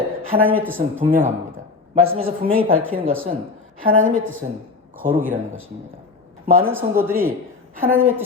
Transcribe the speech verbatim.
하나님의 뜻은 분명합니다. 말씀에서 분명히 밝히는 것은 하나님의 뜻은 거룩이라는 것입니다. 많은 성도들이 하나님의 뜻이